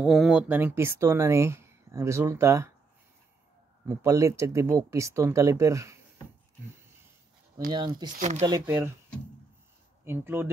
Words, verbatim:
Ungot na ning piston na ni. Ang resulta, mupalit siya tibuok piston caliper. Kunya ang piston caliper, included